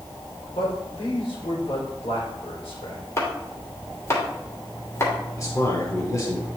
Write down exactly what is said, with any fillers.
But these were but blackbirds, Frank. Esquire, who had listened